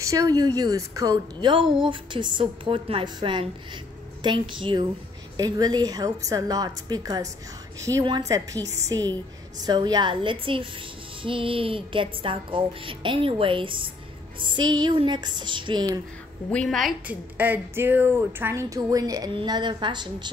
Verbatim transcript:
sure you use code YOWOLF to support my friend. Thank you. It really helps a lot because he wants a P C. So yeah, let's see if he gets that goal. Anyways, see you next stream. We might uh, do trying to win another fashion show.